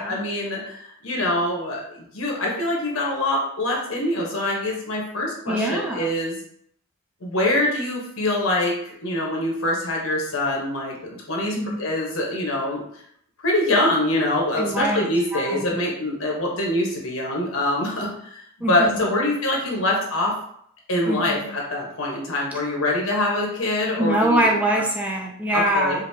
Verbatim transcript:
I mean, you know, you I feel like you've got a lot left in you. So I guess my first question Yeah. is, where do you feel like, you know, when you first had your son, like twenties pr- Mhm. is, you know, pretty young, you know, Right, especially right, these days. It may mm, it wa- didn't used to be young. Um, but Mhm. so where do you feel like you left off in life Mhm. at that point in time? Were you ready to have a kid or do No, I you uh, wasn't. Yeah. okay.